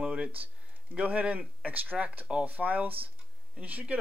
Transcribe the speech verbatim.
Download it, go ahead and extract all files, and you should get